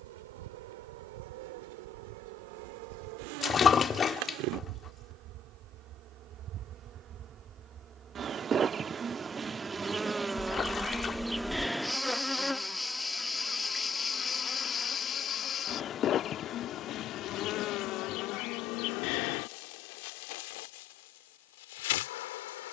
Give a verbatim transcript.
(no speech)